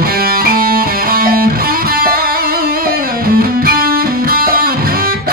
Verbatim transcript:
(no speech)